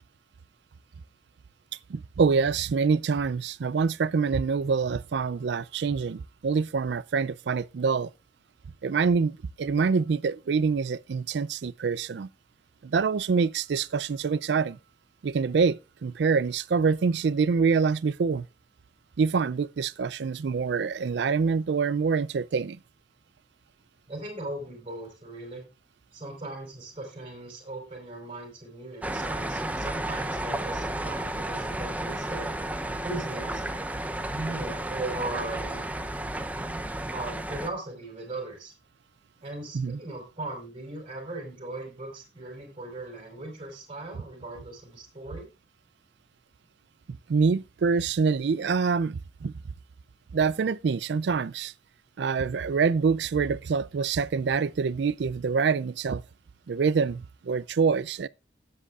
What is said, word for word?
Oh, yes, many times. I once recommended a novel I found life changing, only for my friend to find it dull. It reminded, it reminded me that reading is intensely personal. But that also makes discussion so exciting. You can debate, compare, and discover things you didn't realize before. Do you find book discussions more enlightenment or more entertaining? I think it will be both, really. Sometimes discussions open your mind to new insights, and sometimes they just reinforce what you expect. Who's next? Or uh, curiosity with others. And Mhm. speaking of fun, do you ever enjoy books purely for their language or style, regardless of the story? Me personally, um, definitely, sometimes. I've read books where the plot was secondary to the beauty of the writing itself, the rhythm, word choice,